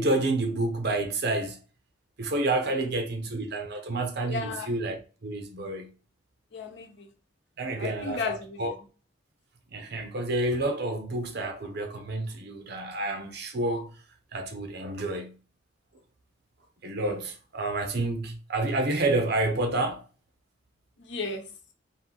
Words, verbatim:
judging the book by its size before you actually get into it, and automatically you Yeah, feel like it is boring. yeah, maybe. Let me be I think another that's the factor. reason. Yeah, because there are a lot of books that I could recommend to you that I am sure that you would enjoy a lot. Um, I think have you have you heard of Harry Potter? Yes.